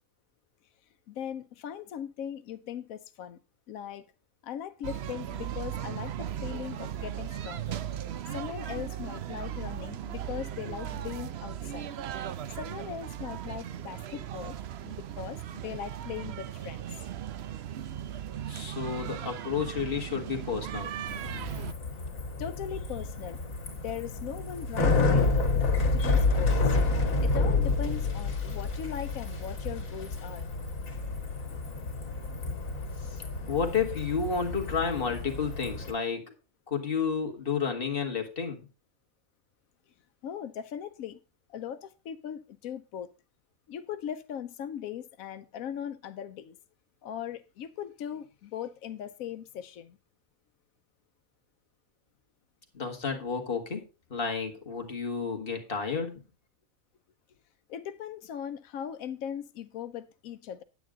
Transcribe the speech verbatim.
Then find something you think is fun. Like, I like lifting because I like the feeling of getting stronger. Someone else might like running because they like being outside. Someone else might like basketball because they like playing with friends. So the approach really should be personal. Totally personal. There is no one right way to do sports. It all depends on what you like and what your goals are. What if you want to try multiple things? Like, could you do running and lifting? Oh, definitely. A lot of people do both. You could lift on some days and run on other days, or you could do both in the same session. Does that work okay? Like, would you get tired? It depends on how intense you go with each other.